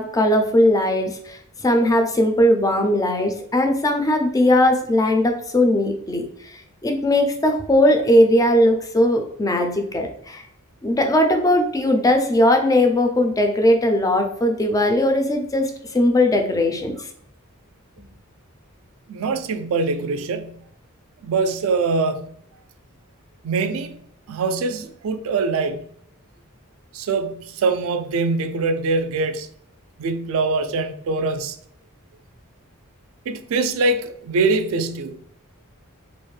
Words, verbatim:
colorful lights, some have simple warm lights, and some have diyas lined up so neatly. It makes the whole area look so magical. D- What about you? Does your neighborhood decorate a lot for Diwali or is it just simple decorations? Not simple decoration, but uh, many houses put a light. So some of them decorate their gates with flowers and torrents. It feels like very festive.